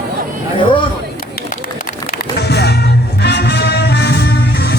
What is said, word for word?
Ayun.